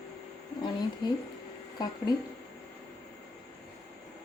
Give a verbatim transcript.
आणि इथे काकडी